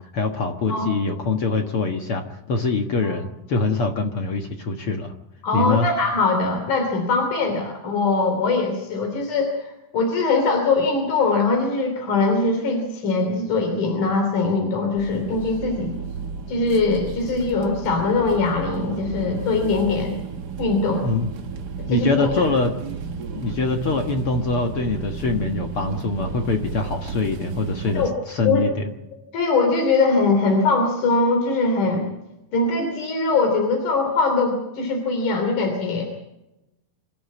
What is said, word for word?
还有跑步机，有空就会做一下，都是一个人，就很少跟朋友一起出去了。哦，那蛮好的，那挺方便的。我我也是，我就是我就是很少做运动，然后就是可能就是睡前就是做一点拉伸运动，就是根据自己就是就是有小的那种压力，就是做一点点运动。嗯，你觉得做了你觉得做了运动之后对你的睡眠有帮助吗？会不会比较好睡一点，或者睡得深一点？对，我就觉得很很放松，就是很整个肌肉整个状况都就是不一样，就感觉